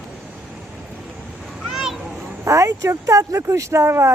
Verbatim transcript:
Ay çok tatlı kuşlar var.